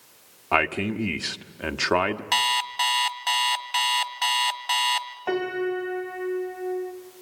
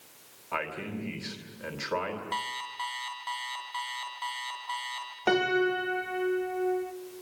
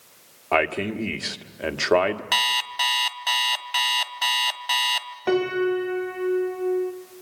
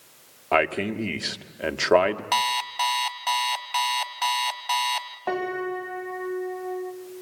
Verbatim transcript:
I came east and tried...